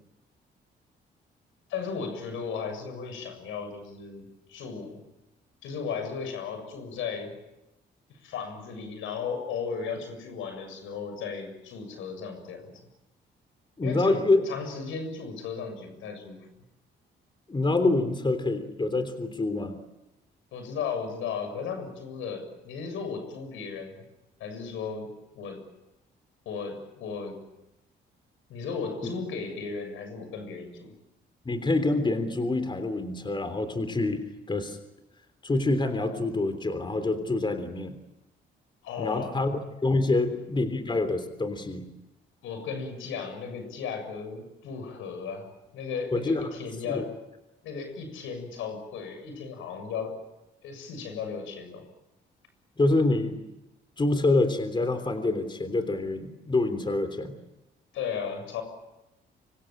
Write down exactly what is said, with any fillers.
但是我觉得我还是会想要，就是住，就是我还是会想要住在房子里，然后偶尔要出去玩的时候再住车上这样子。因为长长时间住车上其实不太舒服。你知道露营车可以有在出租吗？我知道，我知道，可是他们租的，你是说我租别人，还是说我我我，你说我租给别人，还是我跟别人租？你可以跟别人租一台露营车，然后出去个出去看你要租多久，然后就住在里面，然后他用一些利率该有的东西。我跟你讲，那个价格不合啊，那个那个一我记得天要，是那个一天超贵，一天好像要四千到六千哦。就是你租车的钱加上饭店的钱，就等于露营车的钱。对啊，超